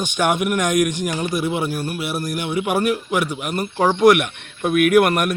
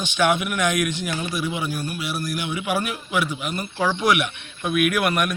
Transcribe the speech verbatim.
സ്റ്റാഫിനെ ന്യായീകരിച്ച് ഞങ്ങൾ തെറി പറഞ്ഞു എന്നും വേറെ എന്തെങ്കിലും അവർ പറഞ്ഞു വരുത്തും. അതൊന്നും കുഴപ്പമില്ല. ഇപ്പോൾ വീഡിയോ വന്നാലും